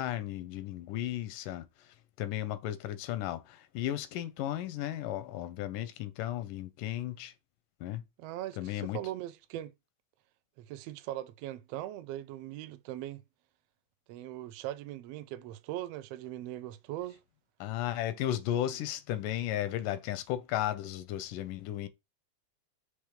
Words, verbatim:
carne, de linguiça, também é uma coisa tradicional. E os quentões, né? ó- Obviamente, quentão, vinho quente, né? Ah, esqueci, Também é você muito. falou mesmo do quen- eu esqueci de falar do quentão, daí do milho também. Tem o chá de amendoim, que é gostoso, né? O chá de amendoim é gostoso. Ah, é, tem os doces também, é verdade. Tem as cocadas, os doces de amendoim.